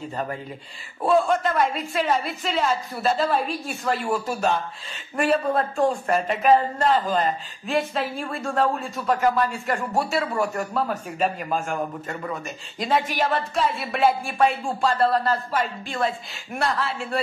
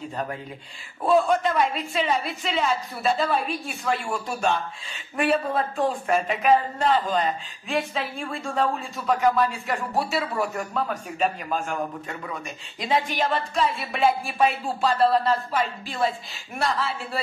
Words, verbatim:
говорили, о, о, давай, веселя, веселя отсюда, давай, веди свою вот туда. Но я была толстая, такая наглая, вечно и не выйду на улицу, пока маме скажу бутерброды. Вот мама всегда мне мазала бутерброды. Иначе я в отказе, блядь, не пойду, падала на асфальт, билась ногами, но